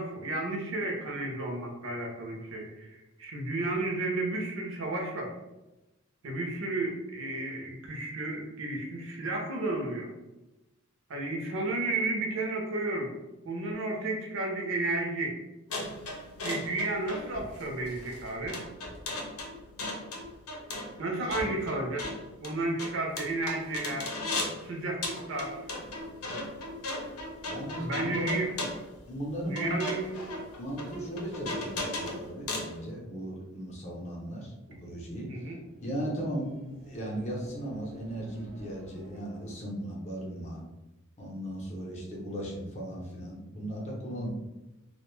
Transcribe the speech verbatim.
yanlış yere kanalize olmakla alakalı bir şey. Şimdi dünyanın üzerinde bir sürü savaş var. Ve bir sürü e, güçlü, gelişmiş silah kullanılıyor. Hani insanların önünü bir kenara koyuyorum. Bunların ortaya çıkardığı enerji. E, dünya nasıl absorbe edecek abi? Nasıl aynı kalacak? Onların çıkarttığı enerjiler, sıcaklıklar. Bence dünya, bunların dünyanın mantığı şöyle çalışıyor. Bu bunu savunanlar, projeyi. Hı hı. Yani tamam, yani yadsınamaz enerji ihtiyacı, yani ısınma, barınma, ondan sonra işte ulaşım falan filan. Bunlar da kullanılıyor.